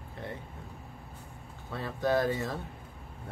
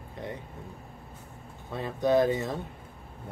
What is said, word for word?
Okay, clamp that in.